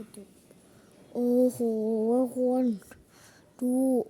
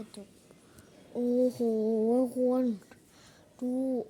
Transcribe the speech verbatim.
โอ้โหคุณดู